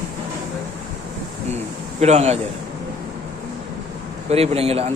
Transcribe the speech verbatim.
ம் விடுவாங்க அது பெரிய பிள்ளைங்கள